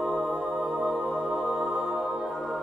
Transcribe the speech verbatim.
(no speech)